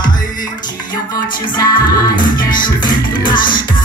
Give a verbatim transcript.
Que eu vou te usar, quero ver tu